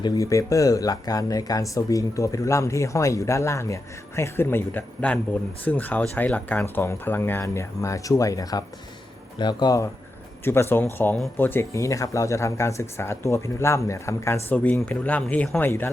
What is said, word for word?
รีวิวเปเปอร์หลักการในการสวิงตัวเพนดูลัมที่ห้อยอยู่ด้านล่างเนี่ยให้ขึ้นมาอยู่ด้านบนซึ่งเขาใช้หลักการของพลังงานเนี่ยมาช่วยนะครับแล้วก็จุดประสงค์ของโปรเจกต์นี้นะครับเราจะทำการศึกษาตัวเพนดูลัมเนี่ยทำการสวิงเพนดูลัมที่ห้อยอยู่ด้าน